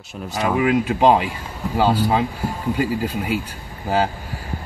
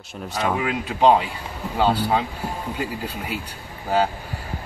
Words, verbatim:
Uh, we were in Dubai last mm-hmm. time, completely different heat there.